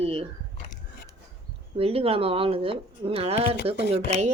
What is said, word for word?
வெள்ளிக்கிழமை வாங்கினது நல்லா இருக்குது, கொஞ்சம் ட்ரை